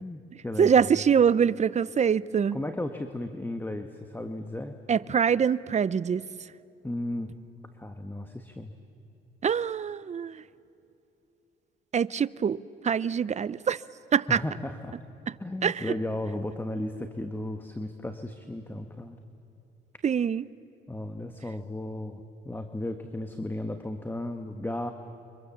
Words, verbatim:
Deixa eu ver Você já aqui. assistiu Orgulho e Preconceito? Como é que é o título em inglês? Você sabe me dizer? É Pride and Prejudice. Hum, cara, não assisti. É tipo País de Gales. Legal, vou botar na lista aqui dos filmes pra assistir, então. Pra... Sim. Olha só, vou lá ver o que que minha sobrinha anda aprontando. Gato.